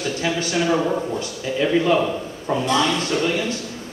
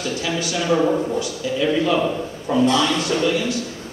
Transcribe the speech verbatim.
to ten percent of our workforce at every level, from line civilians